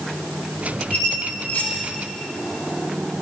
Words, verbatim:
(no speech)